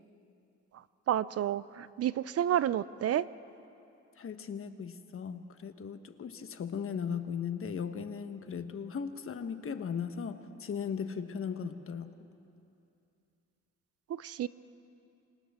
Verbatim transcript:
맞아. 미국 생활은 어때? 잘 지내고 있어. 그래도 조금씩 적응해 나가고 있는데 여기는 그래도 한국 사람이 꽤 많아서 지내는데 불편한 건 없더라고. 혹시